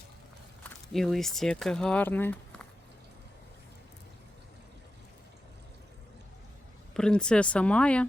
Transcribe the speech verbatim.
І листя яке гарне. Принцеса Майя.